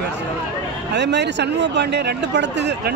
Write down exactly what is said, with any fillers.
அதே மாதிரி சண்முக பாண்டியன் ரெண்டு படத்துக்கு